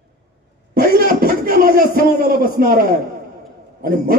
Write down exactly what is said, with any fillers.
पहिला फटका माझ्या समाजाला बसणार आहे आणि